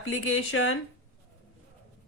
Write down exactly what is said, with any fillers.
application